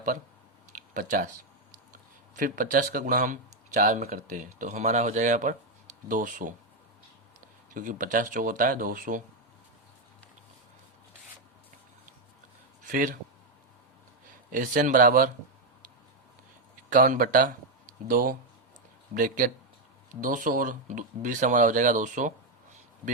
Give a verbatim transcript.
पर पचास, फिर पचास का गुणा हम चार में करते हैं तो हमारा हो जाएगा यहाँ पर दो सौ, क्योंकि पचास चौक होता है दो सौ। फिर एस एन बराबर इक्यावन बटा दो ब्रैकेट दो सौ और बीस हमारा हो जाएगा दो सौ